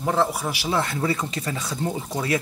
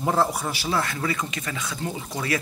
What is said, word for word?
مره اخرى ان شاء الله راح نوريكم كيف نخدموا الكوريات